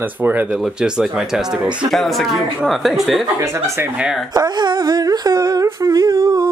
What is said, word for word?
his forehead that look just like my testicles. Kind of looks like you. Oh, thanks, Dave. You guys have the same hair. I haven't heard from you.